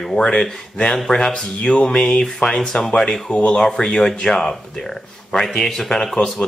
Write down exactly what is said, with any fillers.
rewarded, then perhaps you may find somebody who will offer you a job there, right? The Ace of Pentacles would